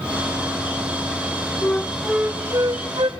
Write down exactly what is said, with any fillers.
(no speech)